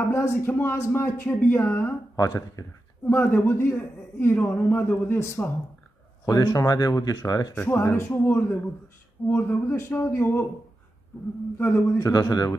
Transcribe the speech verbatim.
قبل از اینکه ما از مکه بیام حاجت گرفت. اومده بود ایران، اومده بود اصفهان. خودش اومده بود یا شوهرش برسیده؟ شوهرش آورده بودش. آورده بودش شاد یا داده بودش. جدا شده بود.